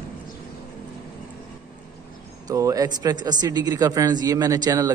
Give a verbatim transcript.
तो एक्सप्रेस अस्सी डिग्री का फ्रेंड्स ये मैंने चैनल